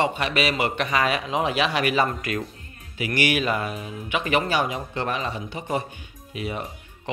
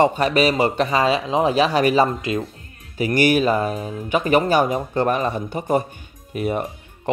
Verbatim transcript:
Học hai B M K hai á, nó là giá hai mươi lăm triệu. Thì nghi là rất giống nhau nha, cơ bản là hình thức thôi. Thì